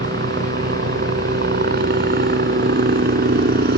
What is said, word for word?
(no speech)